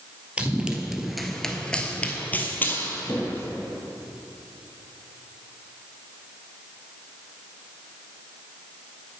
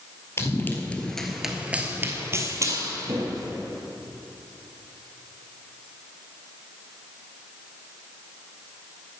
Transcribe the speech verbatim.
(no speech)